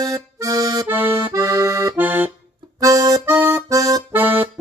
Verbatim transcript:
(no speech)